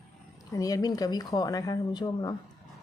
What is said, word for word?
อันนี้แอดมินกับวิเคราะห์นะคะท่านผู้ชมเนาะ